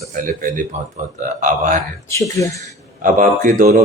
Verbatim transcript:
पहले पहले बहुत बहुत आभार है, शुक्रिया। अब आपके दोनों